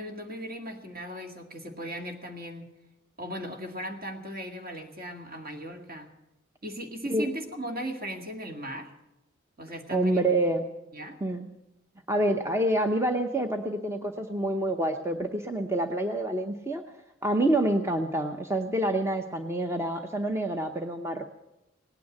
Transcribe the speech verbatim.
No me hubiera imaginado eso, que se podían ir también, o bueno, o que fueran tanto de ahí de Valencia a, a Mallorca. ¿Y si, y si Sí, sientes como una diferencia en el mar? O sea, estando ya, hombre. ¿ya? mm. A ver, eh, a mí Valencia me parece que tiene cosas muy, muy guays, pero precisamente la playa de Valencia a mí no me encanta. O sea, es de la arena esta negra, o sea, no negra, perdón, mar.